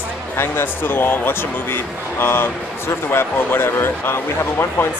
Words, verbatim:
hang this to the wall, watch a movie, um, surf the web or whatever. Uh, we have a one point